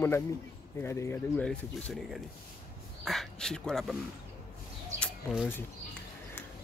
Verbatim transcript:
Mon ami, regardez, regardez, où est-ce que c'est positionné, regardez. Ah, je suis quoi là-bas. Bon, aussi.